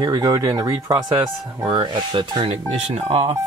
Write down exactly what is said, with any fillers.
Here we go during the read process. We're at the turn ignition off.